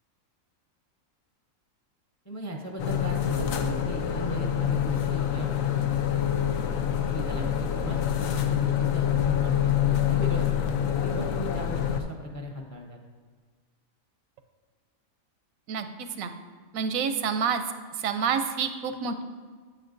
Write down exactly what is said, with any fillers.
हे मग ह्याच्याबद्दल काय सांगाल तुम्ही? की एकंदरीत तुम्ही तुमची जी आवड तुम्ही वेगळंच आहे. तरी पण तुम्ही त्या गोष्टी कशाप्रकारे हाताळल्यात? नक्कीच ना. म्हणजे समाज समाज ही खूप मोठी